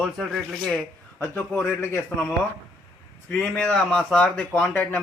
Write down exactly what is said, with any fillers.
Wholesale రేట్లకి అతి తక్కువ రేట్లకి ఇస్తున్నాము. స్క్రీన్ మీద మా సార్ది కాంటాక్ట్ నెంబర్